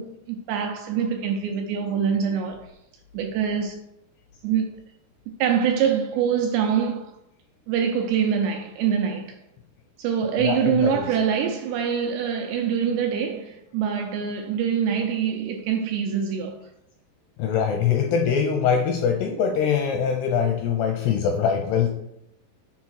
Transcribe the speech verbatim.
impact significantly with your woolens and all, because mm, temperature goes down very quickly in the night in the night. So uh, you Yeah, do it not does. realize while uh, in, during the day, but uh, during night i- it can freezes you up. Right. In the day you might be sweating, but in, in the night you might freeze up, right? Well,